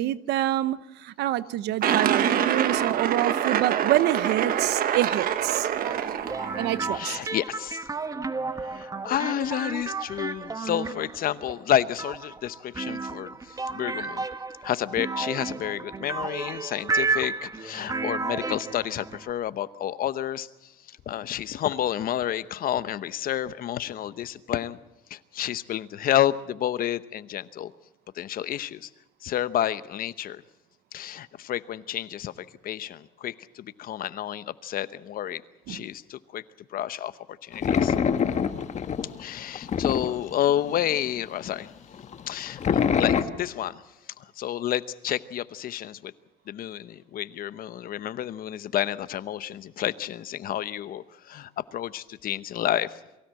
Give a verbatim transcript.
eat them. I don't like to judge by my reviews or overall food, but when it hits, it hits. And I trust. Yes. Ah, that is true. So, for example, like the sort of description for Virgo Moon has a very, she has a very good memory, scientific or medical studies are preferred about all others. Uh, she's humble and moderate, calm and reserved, emotional discipline. She's willing to help, devoted and gentle. Potential issues: served by nature, frequent changes of occupation, quick to become annoying, upset, and worried. She is too quick to brush off opportunities. So, oh wait, oh, sorry, like this one. So let's check the oppositions with the moon, with your moon. Remember, the moon is the planet of emotions, inflections, and how you approach to things in life.